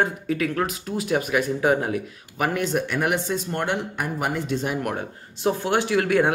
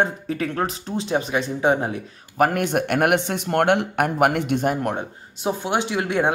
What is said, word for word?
it includes two steps guys internally. One is analysis model and one is design model. So first you will be analyzing